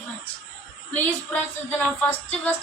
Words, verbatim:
friends. Please friends, ಇದು ನಾವು first first